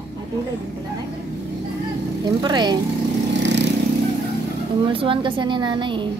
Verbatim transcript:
Matulad din pala na. Siyempre. Emulsuhan kasi ni nanay eh.